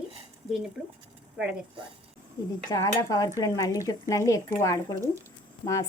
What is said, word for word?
దీన్ని ఇప్పుడు వడగెట్టుకోవాలి. ఇది చాలా పవర్ఫుల్ అని మళ్ళీ చెప్తున్నాండి, ఎక్కువ వాడకూడదు. మా